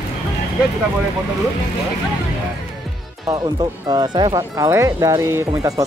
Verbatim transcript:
Oke, kita boleh foto dulu. Uh, untuk uh, saya Kale dari komunitas